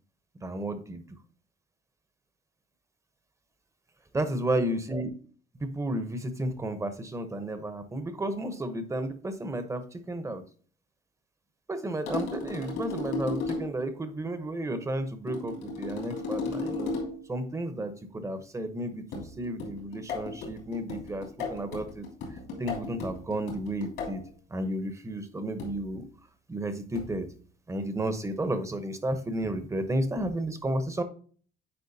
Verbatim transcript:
than what they do. That is why you see people revisiting conversations that never happened because most of the time the person might have chickened out. Person might, I'm telling you, the person might have taken that. It could be maybe when you're trying to break up with your next partner, you know, some things that you could have said maybe to save the relationship, maybe if you had spoken about it, things wouldn't have gone the way it did, and you refused, or maybe you you hesitated and you did not say it. All of a sudden, you start feeling regret, and you start having this conversation.